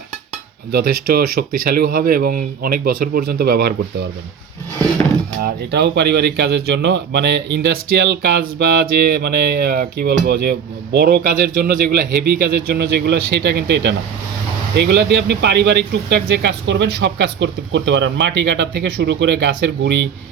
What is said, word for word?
যথেষ্ট শক্তিশালীও হবে এবং অনেক বছর পর্যন্ত ব্যবহার করতে পারবেন। আর এটাও পারিবারিক কাজের জন্য, মানে ইন্ডাস্ট্রিয়াল কাজ বা যে মানে কি বলবো যে বড় কাজের জন্য যেগুলো, হেভি কাজের জন্য যেগুলো, সেটা কিন্তু এটা না। এগুলা দিয়ে আপনি পারিবারিক টুকটাক যে কাজ করবেন সব কাজ করতে করতে পারেন। মাটি কাটার থেকে শুরু করে গাছের গুঁড়ি